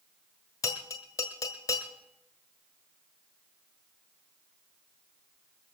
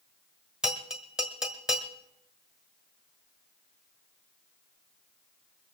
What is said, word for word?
(no speech)